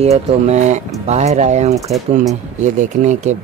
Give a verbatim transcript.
ये तो मैं बाहर आया हूँ खेतों में ये देखने के